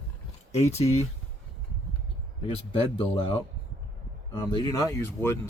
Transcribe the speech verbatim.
AT, I guess, bed build out. Um, they do not use wood and